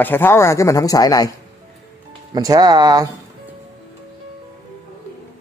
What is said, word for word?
sẽ tháo ra cái mình không xài này, mình sẽ